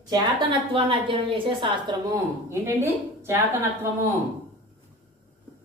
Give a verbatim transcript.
చేతనత్వాన్ని అధ్యయనం చేసే శాస్త్రము ఏంటండి? చేతనత్వము.